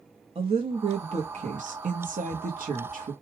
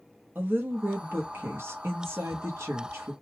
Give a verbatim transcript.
A little red bookcase inside the church